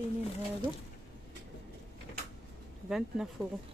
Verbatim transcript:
كاينين هادو عشرين اورو.